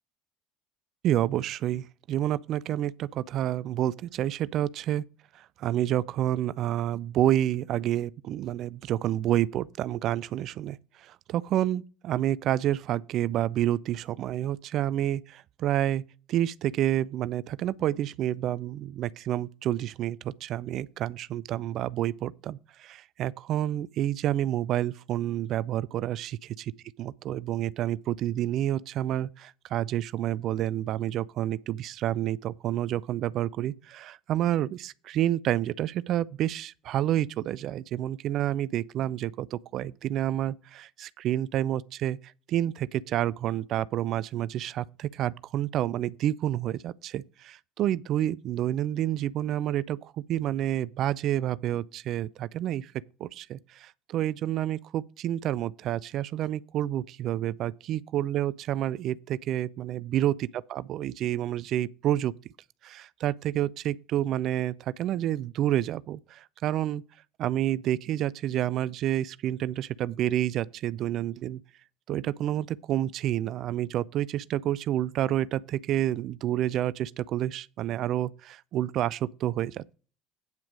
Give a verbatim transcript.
জি, অবশ্যই। যেমন আপনাকে আমি একটা কথা বলতে চাই সেটা হচ্ছে আমি যখন আ বই আগে উম মানে যখন বই পড়তাম গান শুনে, শুনে তখন আমি কাজের ফাঁকে বা বিরতির সময়ে হচ্ছে আমি প্রায় ত্রিশ থেকে মানে থাকে না পঁয়ত্রিশ মিনিট বা ম্যাক্সিমাম চল্লিশ মিনিট হচ্ছে আমি গান শুনতাম বা বই পড়তাম। এখন এই যে আমি মোবাইল ফোন ব্যবহার করা শিখেছি ঠিকমতো এবং এটা আমি প্রতিদিনই হচ্ছে আমার কাজের সময় বলেন বা আমি যখন একটু বিশ্রাম নেই তখনও যখন ব্যবহার করি, আমার স্ক্রিন টাইম যেটা সেটা বেশ ভালোই চলে যায়। যেমন কিনা আমি দেখলাম যে গত কয়েকদিনে আমার স্ক্রিন টাইম হচ্ছে তিন থেকে চার ঘন্টা, আবারও মাঝে, মাঝে সাত থেকে আট ঘন্টাও মানে দ্বিগুণ হয়ে যাচ্ছে। তো এই দুই দৈনন্দিন জীবনে আমার এটা খুবই মানে বাজেভাবে হচ্ছে থাকে না ইফেক্ট পড়ছে। তো এইজন্য আমি খুব চিন্তার মধ্যে আছি। আসলে আমি করব কিভাবে বা কি করলে হচ্ছে আমার এর থেকে মানে বিরতিটা পাবো? এই যে আমার যেই প্রযুক্তিটা, তার থেকে হচ্ছে একটু মানে থাকে না যে দূরে যাবো। কারণ আমি দেখেই যাচ্ছি যে আমার যে স্ক্রিন টাইমটা সেটা বেড়েই যাচ্ছে দৈনন্দিন। তো এটা কোনোমতে কমছেই না। আমি যতই চেষ্টা করছি উল্টো আরো এটার থেকে দূরে যাওয়ার চেষ্টা করলে স মানে আরো উল্টো আসক্ত হয়ে যা